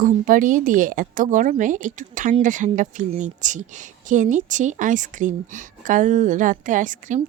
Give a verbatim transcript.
ঘুম পাড়িয়ে দিয়ে এত গরমে একটু ঠান্ডা ঠান্ডা ফিল নিচ্ছি। খেয়ে নিচ্ছি আইসক্রিম। কাল রাতে আইসক্রিম